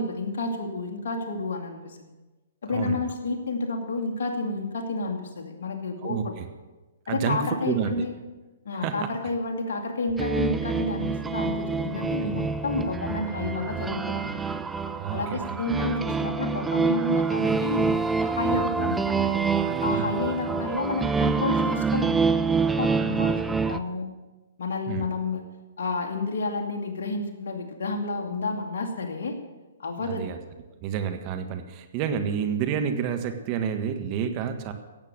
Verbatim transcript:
ఇంకా చూడు, ఇంకా చూడు అని అనిపిస్తది. ఎప్పుడైనా మనం అవునండి. స్వీట్ తింటున్నప్పుడు ఇంకా తిను, ఇంకా తిను అనిపిస్తది. మనకి బోర్ ఓకే. కొట్టదు. ఆ అదే జంక్ ఫుడ్ కాకరకాయ గూడా అండి. ఇవ్వండి ఆ! కాకరకాయ ఇవ్వండి, కాకరకాయ ఇంకా తిను, ఇంకా తిను అనిపిస్తదా? అనిపించదు. ఎందుకంటే అది మొత్తం లోపల ఫ్రైలాగా జరిగిపోతది. ఓకే. అలాగే సెకండ్ టైమ్ చేసినప్పుడు మొత్తం అది పైన పెట్టుకుంటాము. అది ఫ్రై అయిన తర్వాత లోపల మొత్తం జ్యూసీగా ఉంటదనమాట. తింటాము. మనల్ని హ్మ్. మనం ఆహ్, ఇంద్రియాలన్నీ నిగ్రహించుకున్న విగ్రహంలా ఉందామన్నా సరే అది అవ్వదది. అసలు నిజంగానే కాని పని. నిజంగండి. ఈ ఇంద్రియ నిగ్రహ శక్తి అనేది లేక చా